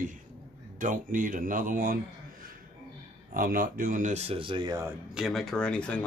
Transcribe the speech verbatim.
Don't need another one. I'm not doing this as a uh, gimmick or anything